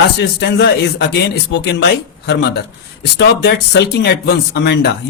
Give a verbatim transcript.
Last stanza is again spoken by her mother. Stop that sulking at once, Amanda.